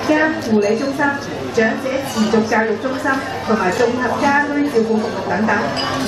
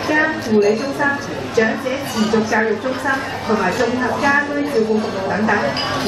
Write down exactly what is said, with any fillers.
間護理中心、長者持續教育中心同埋綜合家居照顧服務等等。